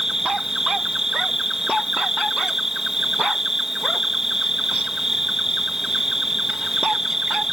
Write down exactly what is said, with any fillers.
(no speech)